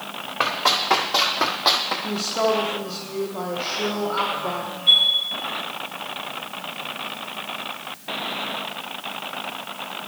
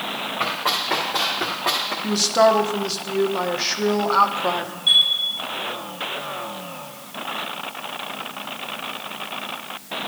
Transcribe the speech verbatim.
He was startled from this view by a shrill outcry.